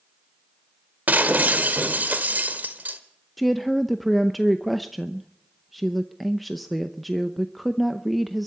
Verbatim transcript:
She had heard the peremptory question. She looked anxiously at the Jew, but could not read his